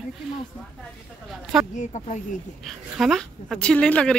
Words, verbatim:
ये कपड़ा ये है ना, अच्छी नहीं लग रही।